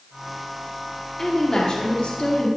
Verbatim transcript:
Any battery would still